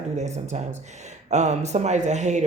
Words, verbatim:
do that sometimes. Um, somebody's a hater.